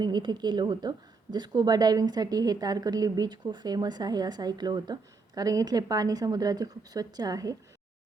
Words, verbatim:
इथे केलं होतं. जे स्कुबा डायव्हिंगसाठी हे तारकर्ली बीच खूप फेमस आहे असं ऐकलं होतं, कारण इथले पाणी समुद्राचे खूप स्वच्छ आहे.